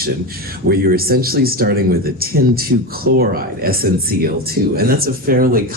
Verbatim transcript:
where you're essentially starting with a tin two chloride, S N C L two, and that's a fairly